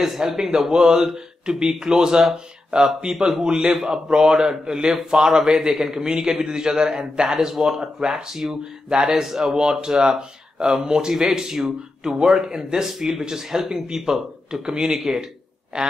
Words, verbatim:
is helping the world to be closer. Uh, people who live abroad, uh, live far away, they can communicate with each other, and that is what attracts you. That is uh, what uh, uh, motivates you to work in this field, which is helping people to communicate. And